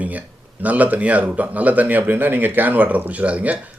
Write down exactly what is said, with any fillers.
நல்ல தண்ணியாக இருக்கட்டும். நல்ல தண்ணி அப்படின்னா நீங்கள் கேன் வாட்டரை பிடிச்சிடாதீங்க.